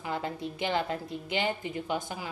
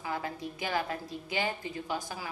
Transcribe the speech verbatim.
delapan tiga delapan tiga tujuh nol enam